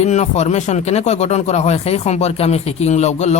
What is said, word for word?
বিভিন্ন ফরমেশন কেনেকৈ গঠন কৰা হয় সেই সম্পৰ্কে আমি শিকিম লগ